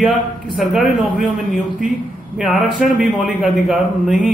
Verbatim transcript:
कि सरकारी नौकरियों में नियुक्ति में आरक्षण भी मौलिक अधिकार नहीं